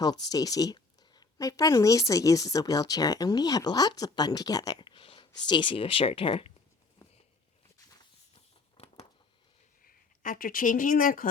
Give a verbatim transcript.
told Stacy. My friend Lisa uses a wheelchair, and we have lots of fun together, Stacy assured her. After changing their clothes,